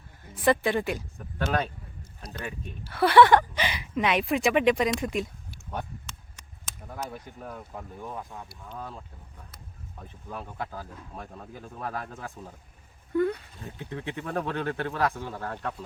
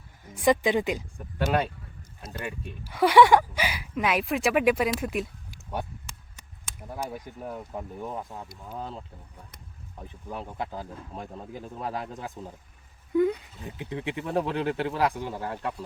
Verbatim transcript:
सत्तर होतील. सत्तर नाही हंड्रेड के. नाही पुढच्या बड्डे पर्यंत होतील. त्याला रायबाशीतनं काढलो हो असा अभिमान वाटलं मला. आयुष्य तुला अंगावर काटा आलं मैदानात गेलं तर माझा अंगच वाचवणार. किती किती पण बनवले तरी पण असंच होणार अंग कापणार.